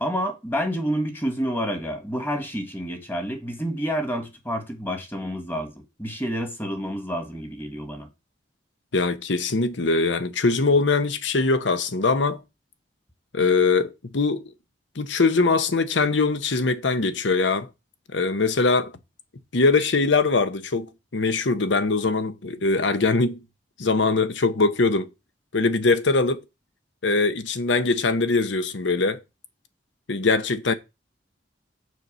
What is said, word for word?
Ama bence bunun bir çözümü var aga. Bu her şey için geçerli. Bizim bir yerden tutup artık başlamamız lazım. Bir şeylere sarılmamız lazım gibi geliyor bana. Ya kesinlikle yani çözüm olmayan hiçbir şey yok aslında ama e, bu bu çözüm aslında kendi yolunu çizmekten geçiyor ya. E, mesela bir ara şeyler vardı çok meşhurdu. Ben de o zaman e, ergenlik zamanı çok bakıyordum. Böyle bir defter alıp e, içinden geçenleri yazıyorsun böyle. E, Gerçekten